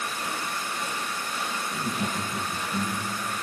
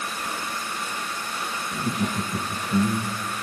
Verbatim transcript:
(no speech)